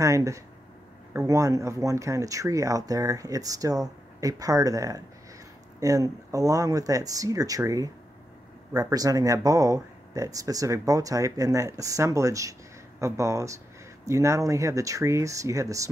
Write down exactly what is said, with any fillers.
kind, or one of one kind of tree out there, it's still a part of that. And along with that cedar tree, representing that bow, that specific bow type, and that assemblage of bows, you not only have the trees, you have the